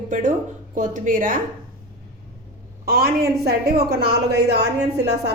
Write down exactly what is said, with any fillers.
ఇప్పుడు కొత్తిమీర, ఆనియన్స్ అండి ఒక నాలుగు ఐదు ఆనియన్స్ ఇలా